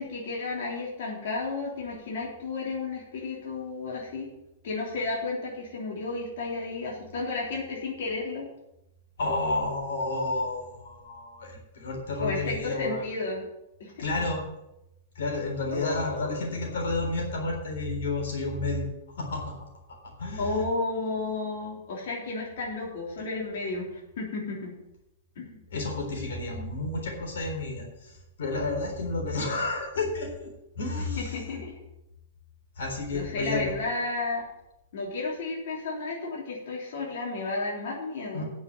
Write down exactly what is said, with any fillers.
que quedan ahí estancados. ¿Te imaginas tú eres un espíritu así? Que no se da cuenta que se murió y está ahí asustando a la gente sin quererlo. Oh, el peor terror. Por sexto sentido. Claro, claro, en realidad toda la gente que está alrededor mío está muerta y yo soy un medio. Oh, o sea que no es tan loco, solo eres medio. Eso justificaría muchas cosas en mi vida, pero la verdad es que no lo creo. Así que... No sé, la verdad, no quiero seguir pensando en esto porque estoy sola, me va a dar más miedo.